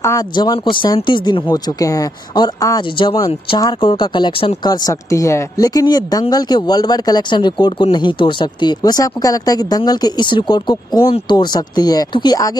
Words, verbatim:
आज जवान को सैंतीस दिन हो चुके हैं और आज जवान चार करोड़ का कलेक्शन कर सकती है, लेकिन ये दंगल के वर्ल्ड वाइड कलेक्शन रिकॉर्ड को नहीं तोड़ सकती। वैसे आपको क्या लगता है कि दंगल के इस रिकॉर्ड को कौन तोड़ सकती है? क्योंकि आगे